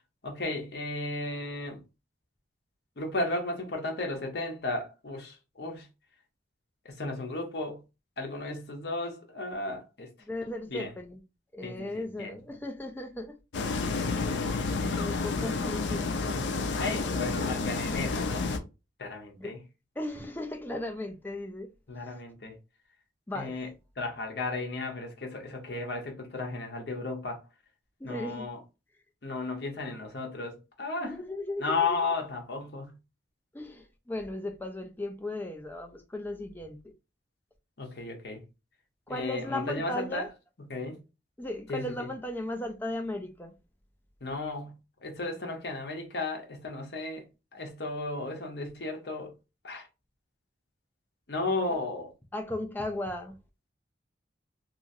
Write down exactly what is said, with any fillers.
Ok, eh, grupo de rock más importante de los setenta. Ush, ush. Esto no es un grupo. Alguno de estos dos. Ah, este. Debe ser Bien. Zeppelin. Sí, sí, sí, Eso. bien. Época soviética. Ay, bueno, marcan en eso. De- Claramente. Claramente dice. Claramente. Vas. Eh, Trafalgar, Guinea, pero es que eso, eso que parece cultura general de Europa. Sí. No, no, no piensan en nosotros. Ah, no, tampoco. Bueno, se pasó el tiempo de esa. Vamos con la siguiente. Ok, ok. ¿Cuál es Eh, la montaña más montaña? alta. Ok. Sí, Sí, ¿cuál es sí, la sí. montaña más alta de América? No, esto, esto no queda en América. Esto no sé. Esto es un desierto. Ah, no. Aconcagua.